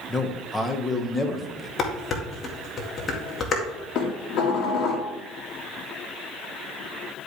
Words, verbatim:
No, I will never forget.